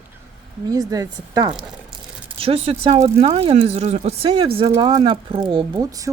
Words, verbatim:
Мені здається, так. Щось оця одна, я не зрозуміла. Оце я взяла на пробу цю.